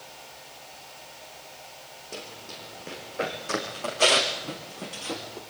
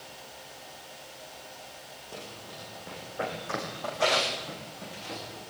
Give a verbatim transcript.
(no speech)